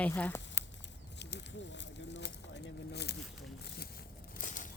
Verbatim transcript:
คะ